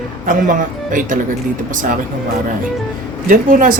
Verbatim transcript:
ang mga, ay talaga dito pa sa akin humarang eh. Diyan po nasa